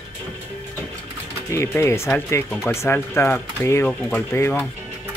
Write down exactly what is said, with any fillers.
Sí, pegue, salte, con cuál salta, pego, con cuál pego.